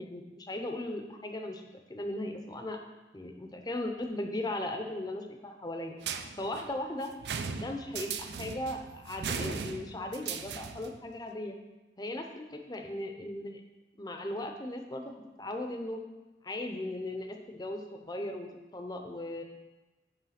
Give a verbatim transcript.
يعني مش عايزه اقول حاجه انا مش متاكده منها هي، سواء انا يعني متاكده من نسبه كبيره على الاقل من اللي انا شايفاها حواليا. فواحده واحده ده مش هيبقى حاجه عاد... مش عاديه، ده بقى خلاص حاجه عاديه. فهي نفس الفكره ان ان مع الوقت الناس برضه هتتعود انه عادي ان الناس تتجوز صغير وتتطلق و...